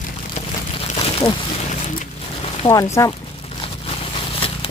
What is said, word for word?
โอ้ห่อนซ้ำ